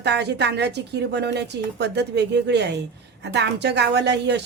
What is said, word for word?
ताजी तांदळाची खीर बनवण्याची पद्धत वेगवेगळी आहे. आता आमच्या गावाला ही